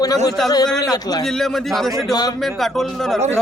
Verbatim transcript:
जिल्ह्यामध्ये जसे डेव्हलपमेंट काटोल